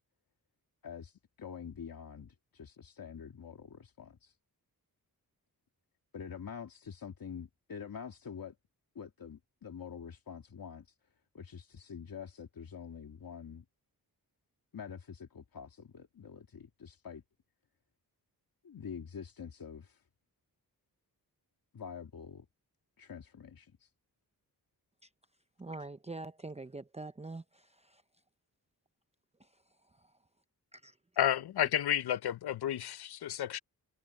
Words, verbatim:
as going beyond just a standard modal response. But it amounts to something, it amounts to what, what the, the modal response wants, which is to suggest that there's only one metaphysical possibility, despite the existence of viable transformations. All right. Yeah, I think I get that now. Uh, I can read like a, a brief section.